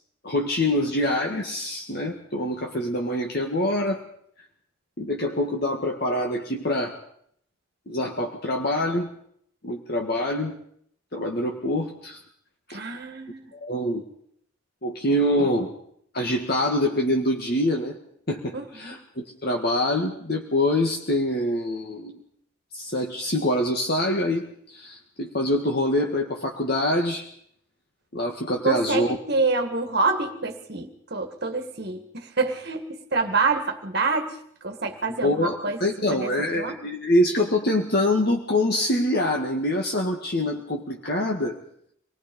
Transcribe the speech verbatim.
rotinas diárias, né? Tomando um cafezinho da manhã aqui agora. E daqui a pouco dar uma preparada aqui para zarpar para o trabalho. Muito trabalho. Trabalho no aeroporto. Então, um pouquinho agitado, dependendo do dia, né? Muito trabalho. Depois tem sete, cinco horas eu saio, aí tem que fazer outro rolê para ir para a faculdade. Lá eu fico até às oito. Consegue ter algum hobby com esse, todo esse, esse trabalho, faculdade? Consegue fazer Boa, alguma coisa? Então, é, é isso que eu estou tentando conciliar, né? Em meio a essa rotina complicada,